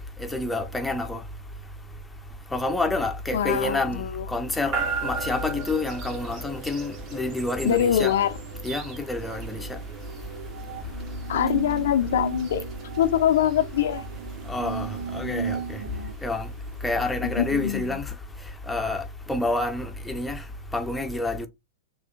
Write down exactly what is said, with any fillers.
Itu juga pengen aku. Kalau kamu ada nggak kayak wow. keinginan konser siapa gitu yang kamu nonton mungkin dari di luar Indonesia? Dari luar. Iya mungkin dari luar Indonesia. Ariana Grande, aku suka banget dia. Oh oke okay, oke. Okay. Emang kayak Ariana Grande bisa bilang uh, pembawaan ininya panggungnya gila juga.